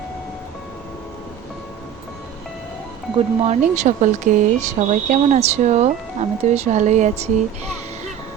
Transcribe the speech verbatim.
Good morning সকলকে, সবাই কেমন আছো? আমি তো বেশ ভালোই আছি।